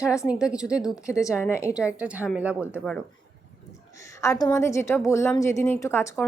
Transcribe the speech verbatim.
ছাড়া স্নিগ্ধা কিছুতেই দুধ খেতে চায় না, এটা একটা ঝামেলা বলতে পারো। আর তোমাদের যেটা বললাম যেদিন একটু কাজকর্ম